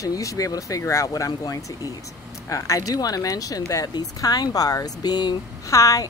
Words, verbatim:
You should be able to figure out what I'm going to eat. Uh, I do want to mention that these Kind bars, being high